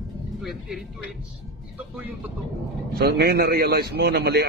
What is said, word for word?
twenty retweets. Ito po yung totoo. So ngayon na-realize mo na mali